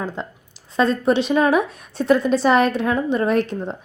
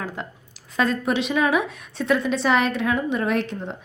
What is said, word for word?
സജിത് പുരുഷനാണ് ചിത്രത്തിൻ്റെ ഛായാഗ്രഹണം നിർവഹിക്കുന്നത്.